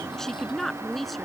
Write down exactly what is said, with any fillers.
She could not release herself.